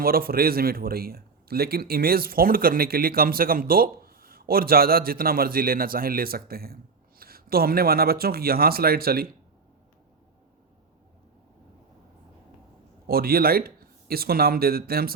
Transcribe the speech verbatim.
Number of raise emit हो रही है, लेकिन इमेज फॉर्म्ड करने के लिए कम से कम दो और ज़्यादा जितना मर्जी लेना चाहें ले सकते हैं। तो हमने माना बच्चों कि यहाँ से लाइट चली और ये लाइट, इसको नाम दे देते हैं हम